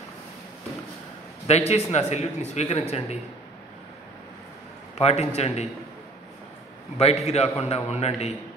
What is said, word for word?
దయచేసి నా సెల్యూట్ని స్వీకరించండి, పాటించండి, బయటికి రాకుండా ఉండండి.